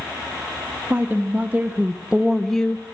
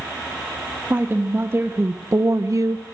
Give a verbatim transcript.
by the mother who bore you